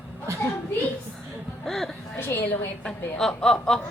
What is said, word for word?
Kasi yellow nga ipat eh. Oh, oh, oh.